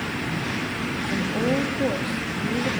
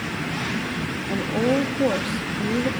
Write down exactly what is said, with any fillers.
An old horse threw the